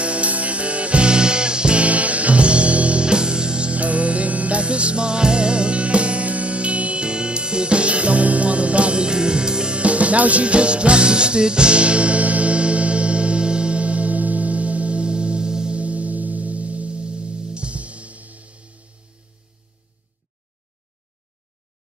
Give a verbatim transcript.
Holding back a smile because she don't want to bother you. Now she just dropped a stitch.